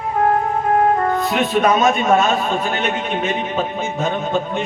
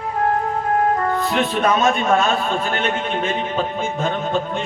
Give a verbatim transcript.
श्री सुदामा जी महाराज सोचने लगी कि मेरी पत्नी धर्म पत्नी